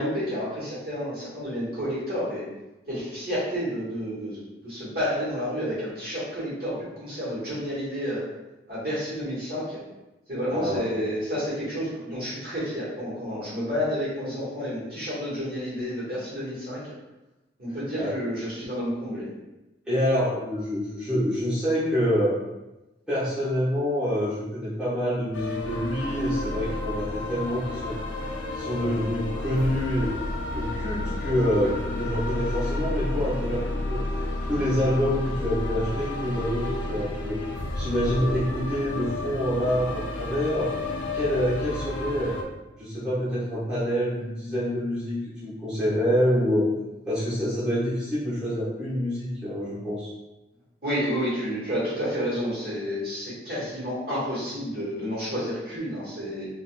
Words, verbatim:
arrivé qu'un après certains certains deviennent collectors et quelle fierté de de de de se balader dans la rue avec un t-shirt collector du concert de Johnny Hallyday, heu, à Bercy deux mille cinq. C'est vraiment Ah ouais. c'est ça, c'est quelque chose que dont je suis très fier. Quand quand je me balade avec mes enfants et mon t-shirt de Johnny Hallyday de Bercy deux mille cinq, on peut dire Ouais. que je suis un homme comblé. Et alors, je je je je sais que personnellement, heu, je connais pas mal de musique de lui et c'est vrai qu'il y en a des tellement qui sont qui sont devenus connus et et cultes que, heu, que je reconnais forcément. Mais toi, à travers tous les tous les albums que tu as pu acheter, tous les albums que tu as pu, j'imagine, écouter de fond en large en travers, quel, heu, quel serait, heu, je sais pas, peut-être un panel d'une dizaine de musiques que tu me conseillerais ou, heu parce que ça ça doit être difficile de choisir une musique, hein, je pense. Oui, oui, oui, tu tu as tout à fait raison. C'est c'est quasiment impossible de de n'en choisir qu'une, hein. C'est